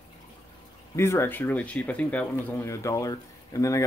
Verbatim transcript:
These were actually really cheap. I think that one was only a dollar. And then I got